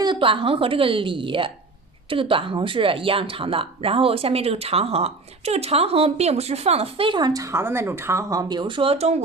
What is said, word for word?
这个短横和这个里，这个短横是一样长的，然后下面这个长横，这个长横并不是放的非常长的那种长横，比如说中古